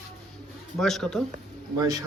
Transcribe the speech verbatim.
বয়স কত? বয়স